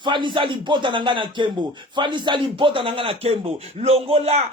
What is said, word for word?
Fanisa libota nanga na kembo. Fanisa libota nanga na kembo. Longola